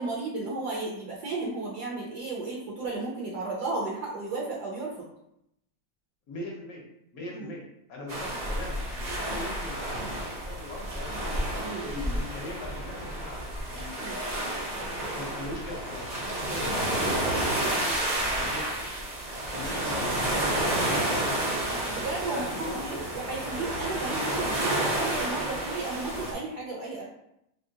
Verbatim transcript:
المريض إن هو ي يبقى فاهم هو بيعمل إيه وإيه الخطورة اللي ممكن يتعرّض لها ومن حقّه يوافق أو يرفض. مِيّة في المِيّة، مِيّة في إمم. المِيّة أنا متّفق تمامًا، أول لازم يبقى في ضبط كل الإمكانيات بتاعة الناس تسمع إمم. ما يعملوش كده خالص. خُد بالك هو مفهوم صحيح وهيخلّيك أنا كمان أول مرّة بطريقة مناسبة أي حاجة وأي أكل.